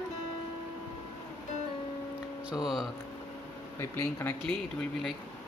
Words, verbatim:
So uh, by playing connectly, it will be like